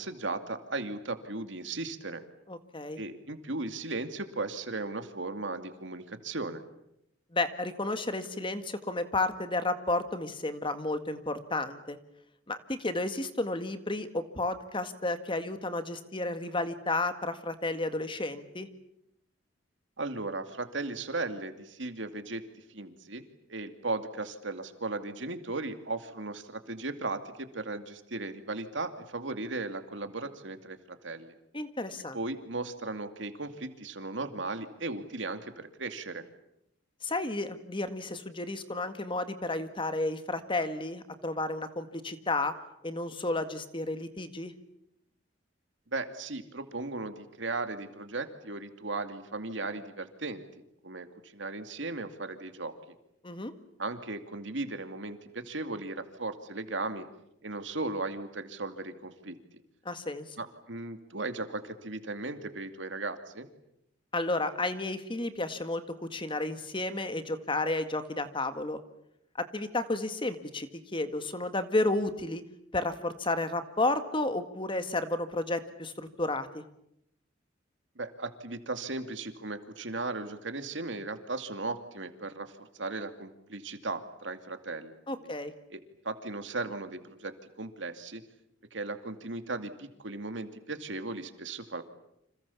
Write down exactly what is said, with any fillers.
passeggiata aiuta più di insistere Okay. e in più il silenzio può essere una forma di comunicazione. Beh, riconoscere il silenzio come parte del rapporto mi sembra molto importante. Ma ti chiedo, esistono libri o podcast che aiutano a gestire rivalità tra fratelli e adolescenti? Allora, Fratelli e sorelle di Silvia Vegetti Finzi e il podcast La scuola dei genitori offrono strategie pratiche per gestire rivalità e favorire la collaborazione tra i fratelli. E poi Interessante. mostrano che i conflitti sono normali e utili anche per crescere. Sai dir- dirmi se suggeriscono anche modi per aiutare i fratelli a trovare una complicità e non solo a gestire i litigi? Beh, sì, propongono di creare dei progetti o rituali familiari divertenti, come cucinare insieme o fare dei giochi. Mhm. Anche condividere momenti piacevoli rafforza i legami e non solo aiuta a risolvere i conflitti. Ha senso. Ma mm, tu hai già qualche attività in mente per i tuoi ragazzi? Allora, ai miei figli piace molto cucinare insieme e giocare ai giochi da tavolo. Attività così semplici, ti chiedo, sono davvero utili per rafforzare il rapporto oppure servono progetti più strutturati? Beh, attività semplici come cucinare o giocare insieme in realtà sono ottime per rafforzare la complicità tra i fratelli. Ok, E infatti non servono dei progetti complessi perché la continuità di piccoli momenti piacevoli spesso fa